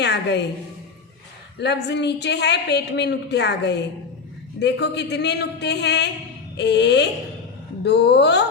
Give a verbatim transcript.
आ गए। लफ्ज़ नीचे है, पेट में नुक्ते आ गए। देखो कितने नुक्ते हैं, एक, दो,